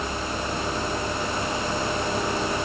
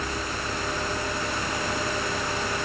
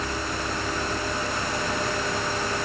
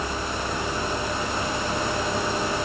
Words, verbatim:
(no speech)